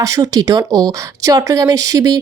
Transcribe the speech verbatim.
আটষট্টি টন ও চট্টগ্রামের শিবির